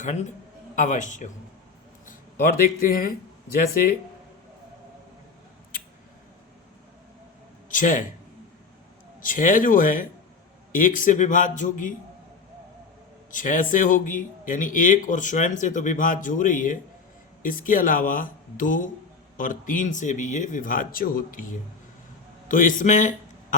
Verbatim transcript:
खंड अवश्य हो। और देखते हैं जैसे छः छः जो है एक से विभाज्य होगी, छः से होगी, यानी एक और स्वयं से तो विभाज्य हो रही है, इसके अलावा दो और तीन से भी ये विभाज्य होती है। तो इसमें